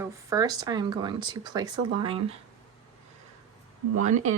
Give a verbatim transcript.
So first I am going to place a line one inch